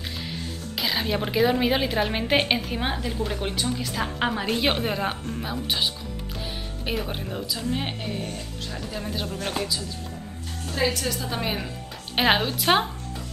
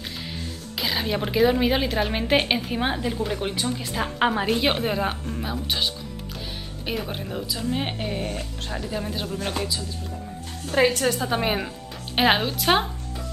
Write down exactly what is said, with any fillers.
Qué rabia, porque he dormido literalmente encima del cubrecolchón que está amarillo. De verdad, me da mucho asco. He ido corriendo a ducharme, eh, o sea, literalmente es lo primero que he hecho al despertarme. Rachel está también en la ducha.